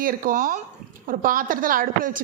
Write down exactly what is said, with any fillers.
இருக்கும். ஒரு பாத்திரத்தில் அடுப்பில் வச்சு